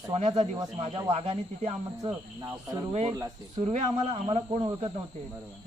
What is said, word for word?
सोन्याचा दिवस माझ्या वाघाने तिथे आमचं सुर्वे सुर्वे आम्हाला आम्हाला कोण ओळखत नव्हते.